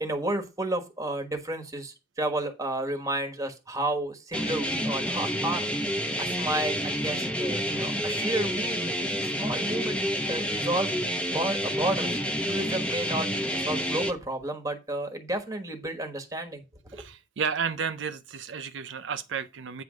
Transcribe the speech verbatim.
In a world full of uh, differences, travel uh, reminds us how similar we all are. are. A smile, a gesture, you know, a shared meal, these small moments uh, dissolve bor- uh, borders. Tourism may not solve global problem, but uh, it definitely build understanding. Yeah, and then there's this educational aspect, you know,